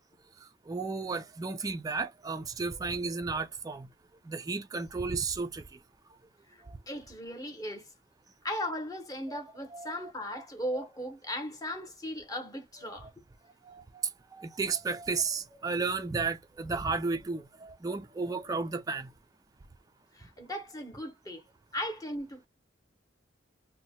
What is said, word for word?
Oh, I don't feel bad. Um, stir frying is an art form. The heat control is so tricky. It really is. I always end up with some parts overcooked and some still a bit raw. It takes practice. I learned that the hard way too. Don't overcrowd the pan. That's a good tip. I tend to